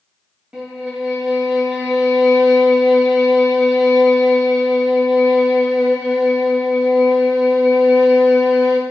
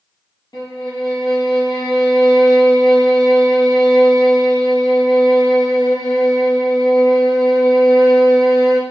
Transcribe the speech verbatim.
(no speech)